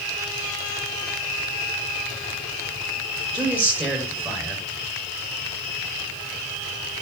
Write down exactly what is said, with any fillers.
Julia stared at the fire.